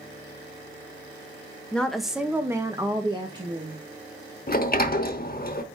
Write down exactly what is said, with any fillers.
Not a single man all the afternoon.